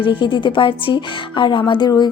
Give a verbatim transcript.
রেখে দিতে পারছি। আর আমাদের ওই